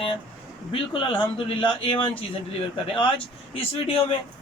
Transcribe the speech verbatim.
हैं, बिल्कुल अल्हम्दुलिल्लाह ए वन चीज़ें डिलीवर कर रहे हैं। आज इस वीडियो में